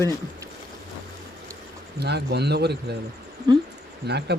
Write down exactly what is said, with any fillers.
নাক বন্ধ করে খেলে গেল নাকটা